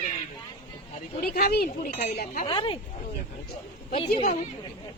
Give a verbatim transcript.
પૂરી ખાવી પૂરી ખાવી લા ખાવ પછી ખાવું